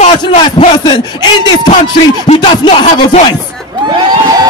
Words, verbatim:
marginalised person in this country who does not have a voice.